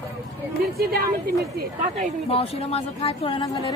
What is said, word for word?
मिरची द्या म्हणते मिरची टाका. मावशीला माझं काय कळना झालं.